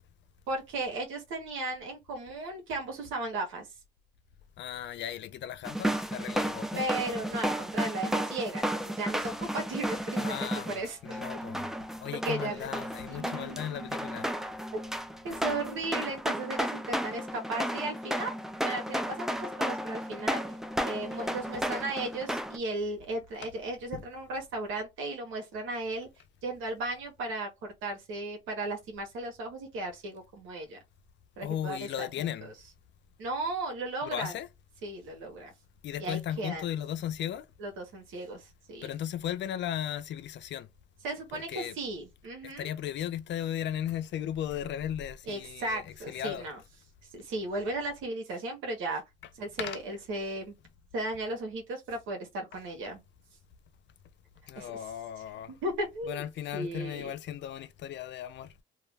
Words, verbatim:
porque ellos tenían en común que ambos usaban gafas, Ah, ya, y le quita las gafas, le arregla los ojos. pero no, al contrario, la es ciega, entonces ya no son compatibles precisamente Ah, por eso, no. Oye, qué porque ella maldad, hay mucha maldad en la película. es horrible, entonces ellos intentan escaparse y al final, bueno, al final pasan muchas cosas, pero al final eh, mu- los muestran a ellos y él, entra- ell- ellos entran a un restaurante y lo muestran a él yendo al baño para cortarse, para lastimarse los ojos y quedar ciego como ella, para que Oh, puedan y lo estar detienen. juntos. No, lo ¿Lo logran, hace? sí, lo logran. Y Y después ahí están juntos quedan, y los dos son ciegos. los dos son ciegos, Pero sí. entonces vuelven a la civilización. Se supone que Porque sí. estaría Ujú. prohibido que estuvieran en ese grupo de rebeldes así Exacto, sí, exiliados. no. Sí, sí, vuelven a la civilización, pero ya se, se- él se, se daña los ojitos para poder estar con ella. Eso es. Oh. Bueno, al final termina igual Sí, siendo una historia de amor.